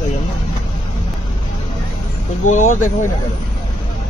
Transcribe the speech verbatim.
कुछ वो और देखो ही ना करो।